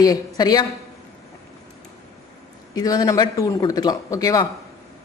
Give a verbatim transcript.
சரியா? இது வந்து நம்ம டூன்னு கொடுத்துக்கலாம். ஓகேவா?